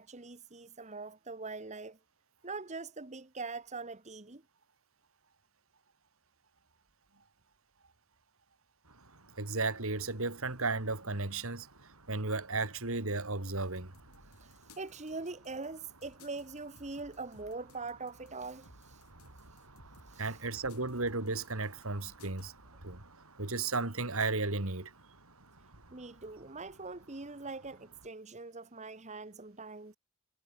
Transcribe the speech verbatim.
actually see some of the wildlife, not just the big cats on a T V. Exactly, it's a different kind of connections when you are actually there observing. It really is. It makes you feel a more part of it all. And it's a good way to disconnect from screens too, which is something I really need. Me too. My phone feels like an extension of my hand sometimes.